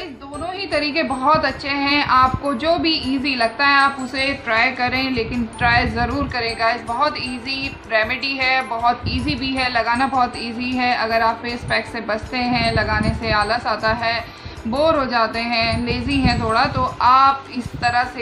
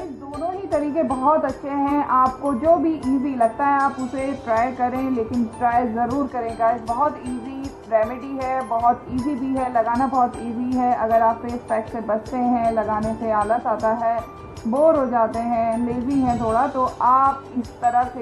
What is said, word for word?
दोनों ही तरीके बहुत अच्छे हैं, आपको जो भी इजी लगता है आप उसे ट्राई करें, लेकिन ट्राई ज़रूर करें गाइस। बहुत इजी रेमेडी है, बहुत इजी भी है, लगाना बहुत इजी है। अगर आप फेस पैक से बचते हैं, लगाने से आलस आता है, बोर हो जाते हैं, लेज़ी हैं थोड़ा, तो आप इस तरह से